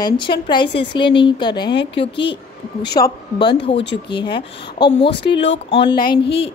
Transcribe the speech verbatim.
mention price इसलिए नहीं कर रहे हैं क्योंकि शॉप बंद हो चुकी है और मोस्टली लोग ऑनलाइन ही